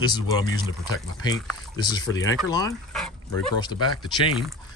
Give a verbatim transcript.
This is what I'm using to protect my paint. This is for the anchor line, right across the back, the chain.